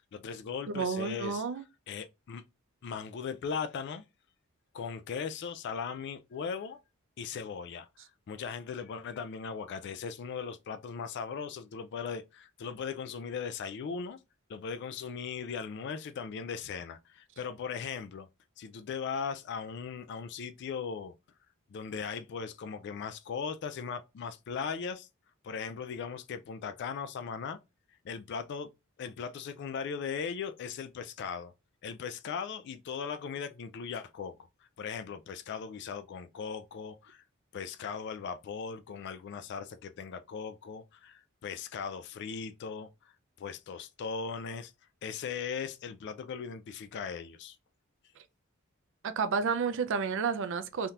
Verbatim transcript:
Los tres golpes No, es no. eh, m- mangú de plátano con queso, salami, huevo y cebolla. Mucha gente le pone también aguacate. Ese es uno de los platos más sabrosos. Tú lo puedes, tú lo puedes consumir de desayuno, lo puedes consumir de almuerzo y también de cena. Pero, por ejemplo, si tú te vas a un, a un sitio donde hay pues como que más costas y más, más playas, por ejemplo, digamos que Punta Cana o Samaná, el plato, el plato secundario de ellos es el pescado. El pescado y toda la comida que incluya coco. Por ejemplo, pescado guisado con coco, pescado al vapor con alguna salsa que tenga coco, pescado frito, pues tostones. Ese es el plato que lo identifica a ellos. Acá pasa mucho también en las zonas costeras.